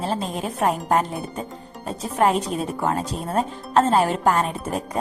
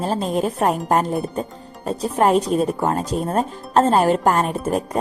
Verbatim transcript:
നല്ല നേരെ ഫ്രൈങ് പാനിലെടുത്ത് വെച്ച് ഫ്രൈ ചെയ്തെടുക്കുകയാണ് ചെയ്യുന്നത്. അതിനായി ഒരു പാൻ എടുത്ത് വെക്കുക.